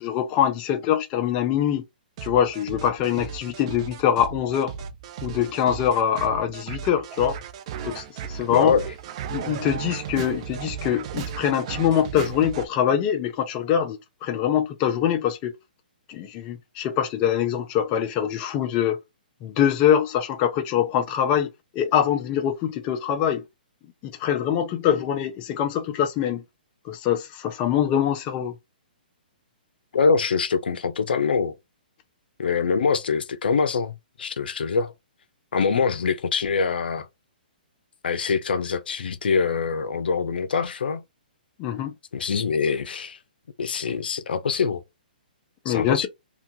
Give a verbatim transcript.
je reprends à dix-sept heures, je termine à minuit. Tu vois, je ne vais pas faire une activité de huit heures à onze heures ou de quinze heures à, à, à dix-huit heures, tu vois. Donc c'est vraiment... Ils te disent que, ils te disent que ils te prennent un petit moment de ta journée pour travailler, mais quand tu regardes, ils te prennent vraiment toute ta journée parce que, tu, tu, je sais pas, je te donne un exemple, tu vas pas aller faire du foot euh, deux heures, sachant qu'après tu reprends le travail, et avant de venir au foot, tu étais au travail. Ils te prennent vraiment toute ta journée, et c'est comme ça toute la semaine. Donc ça, ça, ça monte vraiment au cerveau. Ouais, non, je, je te comprends totalement. Mais même moi, c'était c'était comme ça, hein. Je te, je te jure. À un moment, je voulais continuer à, à essayer de faire des activités euh, en dehors de mon taf, tu vois. Mhm. Je me suis dit, mais, mais c'est c'est impossible, gros. C'est Mais bien sûr, impossible.